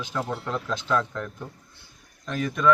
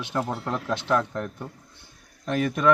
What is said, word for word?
ಪ್ರಶ್ನೆ ಪಡ್ಕೊಳ್ಳೋದು ಕಷ್ಟ ಆಗ್ತಾಯಿತ್ತು. ಇತರ